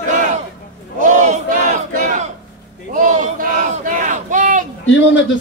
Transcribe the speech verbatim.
Имаме